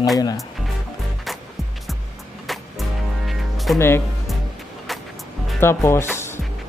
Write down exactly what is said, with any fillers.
Ngayon na. Connect. Tapos